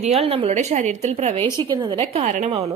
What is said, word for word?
ബാക്ടീരിയകൾ നമ്മുടെ ശരീരത്തിൽ പ്രവേശിക്കുന്നതിന് കാരണമാവുന്നു.